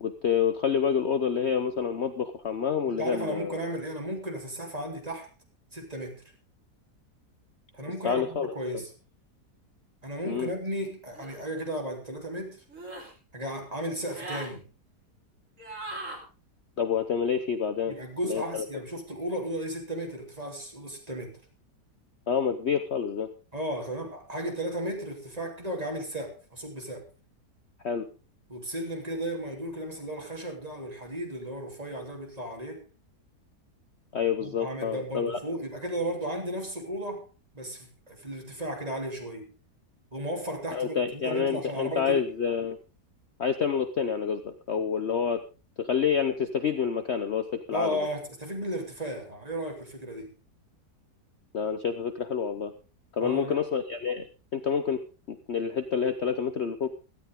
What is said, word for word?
وت... وتخلي باقي الأوضة اللي هي مثلا مطبخ وحمام انت واللي هي عارف انا ممكن ال- اعمل ايه؟ انا ممكن السقف عندي تحت ستة متر. انا ممكن اعمل عالي حاجه خالص. كويسه. انا ممكن مم. ابني يعني حاجه كده بعد ثلاثة متر، اجي عامل سقف تاني. طب وهتعمل ايه فيه بعدين؟ يبقى الجزء ده عكس، يعني شفت الاوضه الاوضه دي ستة متر ارتفاع، الاوضه ستة متر. اه، ما كبير خالص ده. اه تمام، حاجه ثلاثة متر ارتفاع كده، واجي عامل سقف، اصب سقف حلو. وبسلم كده داير ما يدور كده، مثلا اللي هو الخشب ده او الحديد اللي هو الرفيع ده بيطلع عليه. ايوه بالظبط. وعامل ده اه طب. برضه فوق، يبقى كده برضه عندي نفس الاوضه بس في في الارتفاع كده عالي شويه، وموفر تحت انت برضه ثلاثة يعني متر انت عشان انت العربيه عايز تركب. عايز تعمل اوضتين يعني قصدك، او اللي هو تخليه يعني تستفيد من المكان اللي هو السقف العالي اه ده. استفيد من الارتفاع. ايه رايك في الفكره دي؟ ده انا شايفها فكره حلوه والله. كمان ممكن اه اصلا يعني انت ممكن الحته اللي هي الثلاثة متر اللي فوق